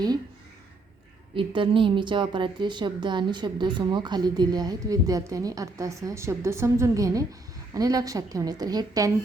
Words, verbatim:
इतर नेहमीच्या वापरातील शब्द आणि शब्दसमूह खाली दिले आहेत. विद्यार्थ्यांनी अर्थासह शब्द समजून घेणे आणि लक्षात ठेवणे. तर हे टेन्थ